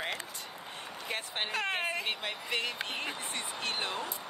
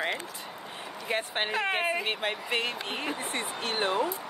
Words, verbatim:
You guys finally Hi. get to meet my baby. This is Ilo.